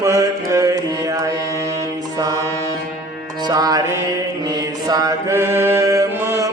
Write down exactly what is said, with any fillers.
घरी आई सा सारे नि सा ग